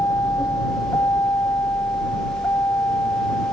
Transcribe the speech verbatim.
(no speech)